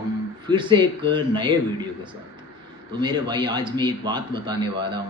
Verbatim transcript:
हम फिर से एक नए वीडियो के साथ। तो मेरे भाई आज मैं एक बात बताने वाला हूँ